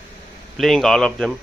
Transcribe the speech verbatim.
playing all of them